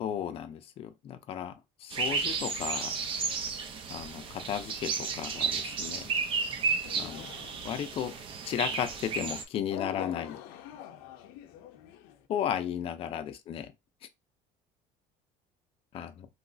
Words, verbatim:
そうなんですよ。だから掃除とかあの片付けとかがですね、あの割と散らかってても気にならないとは言いながらですね、あの